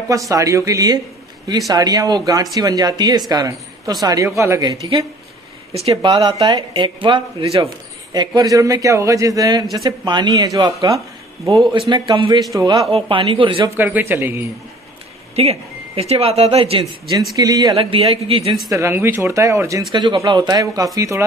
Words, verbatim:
आपका साड़ियों के लिए, क्योंकि साड़ियां वो गांठ सी बन जाती है इस कारण, तो साड़ियों का अलग है, ठीक है। इसके बाद आता है एक्वा रिजर्व। एक्वा रिजर्व में क्या होगा, जैसे जैसे पानी है जो आपका वो इसमें कम वेस्ट होगा और पानी को रिजर्व करके चलेगी, ठीक है। इसके बाद आता है जींस। जींस के लिए ये अलग दिया है क्योंकि जींस रंग भी छोड़ता है और जींस का जो कपड़ा होता है वो काफी थोड़ा